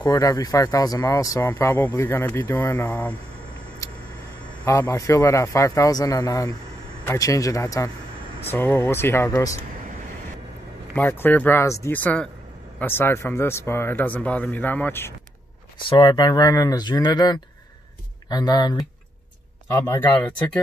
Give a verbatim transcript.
record every five thousand miles, so I'm probably going to be doing um, um, I feel it at five thousand and then I change it at ten, so we'll see how it goes. My clear bra is decent aside from this, but it doesn't bother me that much. So I've been running this unit in, and then um, I got a ticket.